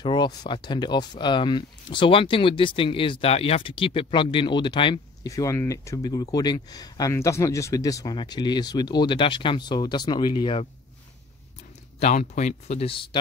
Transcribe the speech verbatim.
off. I turned it off. Um, so one thing with this thing is that you have to keep it plugged in all the time if you want it to be recording. Um, that's not just with this one, actually, it's with all the dash cams, so that's not really a down point for this